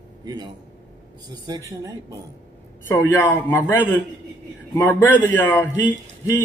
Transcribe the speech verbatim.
you know, it's a Section eight bond. So y'all, my brother, my brother, y'all, he he